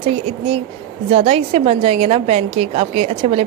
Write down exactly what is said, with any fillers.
अच्छा ये इतनी ज़्यादा इससे बन जाएंगे ना पैनकेक आपके अच्छे भले